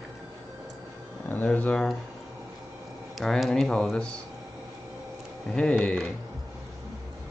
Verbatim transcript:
And there's our guy underneath all of this. Hey.